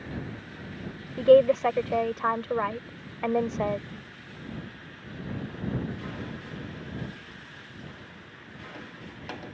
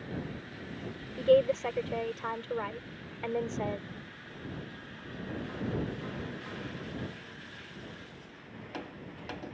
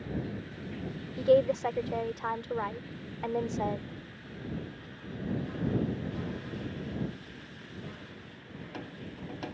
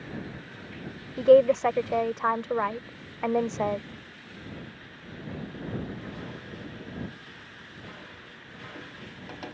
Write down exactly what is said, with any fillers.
He gave the secretary time to write, and then said,